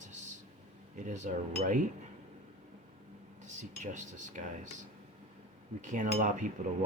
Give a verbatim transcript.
justice. It is our right to seek justice, guys. We can't allow people to walk